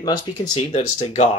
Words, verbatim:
It must be conceded that it's to God